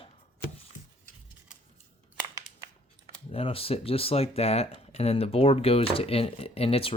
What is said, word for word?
That'll sit just like that, and then the board goes to in, in its